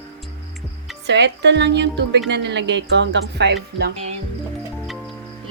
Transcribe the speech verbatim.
So, ito lang yung tubig na nilagay ko. Hanggang five lang. And